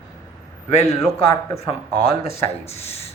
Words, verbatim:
will look at from all the sides.